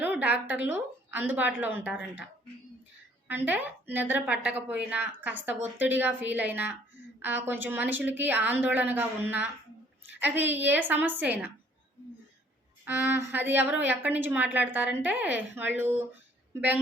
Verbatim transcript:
డాక్టర్లు అందుబాటులో ఉంటారంట. అంటే నిద్ర పట్టకపోయినా, కాస్త ఒత్తిడిగా ఫీల్ అయినా, కొంచెం మనుషులకి ఆందోళనగా ఉన్నా, అది ఏ సమస్య అయినా అది ఎవరు ఎక్కడి నుంచి మాట్లాడతారంటే వాళ్ళు బెంగ